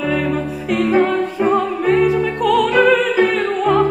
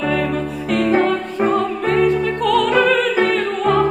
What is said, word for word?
(no speech)